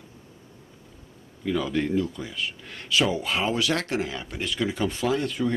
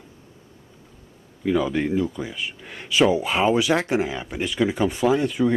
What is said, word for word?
you know, the nucleus. So how is that going to happen? It's going to come flying through here.